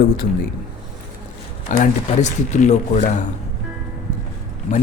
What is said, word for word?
జరుగుతుంది. అలాంటి పరిస్థితుల్లో కూడా